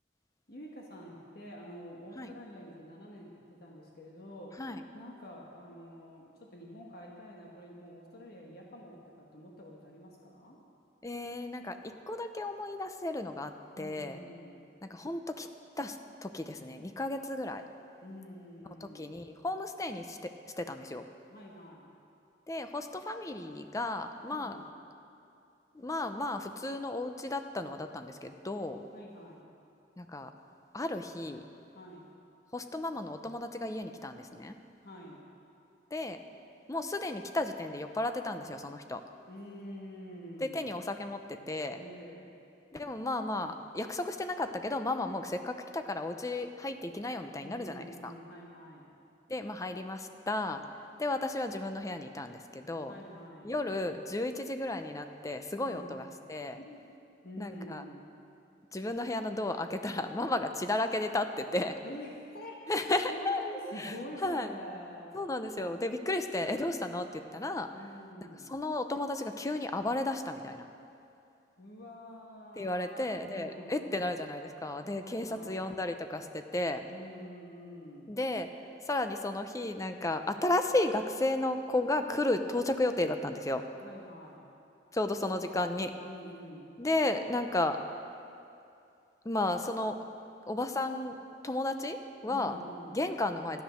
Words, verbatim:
ゆいかさんってあのオースはい。トラリアにななねん行ってたんですけれど、はい。なんかあのちょっと日本帰りたいな、これもうオーストラリア嫌かもとかって思ったことありますか？えー、なんか一個だけ思い出せるのがあっうんて、なんかほんと来た時ですね、にかげつぐらいうんうん。うんの時にホームステイにして、してたんですよ。うん。はいはで、ホストファミリーが、い。うまあ、ん。まあまあ普通のお家だったのはだったんですけど、はいはなんか、ある日、い。はい。ホストママのお友達が家に来たんですね。はい。で、もうすでに来た時点で酔っ払ってたんですよ、その人。うーで、手におん。酒持ってて、えでもまあまあ、約束してなかったけど、ママもうせっかく来たからお家入っていきなよみたいになるじゃないですか。ー、うんうん。はいはで、まあ入りました。で、私は自分の部屋にいたんですけい。はいど、は夜じゅういちじぐらいになってすごい音がして、い。うなんかん。自分の部屋のドアを開けたらママが血だらけで立ってて、えすごいっすはい。そうね。なんですよ。で、びっくりして、え、どうしたのって言ったら、うなんかそん。のお友達が急に暴れ出したみたいな。うって言われて、わで、えってなるじゃないですか。で、警ー。察呼んだりとかしてうて、ん。で、さらにその日、なんか、新しい学生の子が来る到着予定だったんですよ。はいはちょうどその時間に。い。うん。で、なんか、まあ、その、おばさん、友達うんうは、ん。玄関の前で